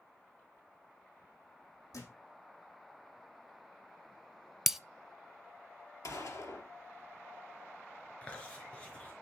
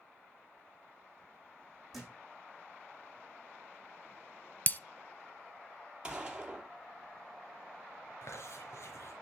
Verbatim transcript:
(no speech)